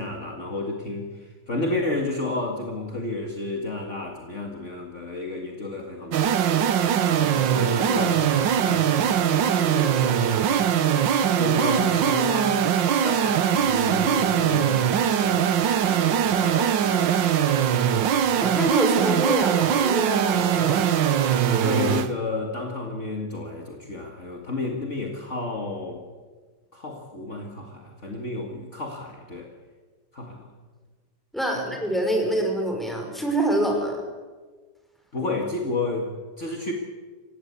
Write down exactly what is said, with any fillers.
加拿大，然后就听，反正那边的人就说，哦，这个蒙特利尔是加拿大怎么样怎么样的一个研究的很好的。他们也那边也靠靠湖吗？还是靠海？反正那边有靠海，对，靠海。那那你觉得那个那个地方怎么样？是不是很冷啊？不会，我这次去